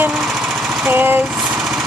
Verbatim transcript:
his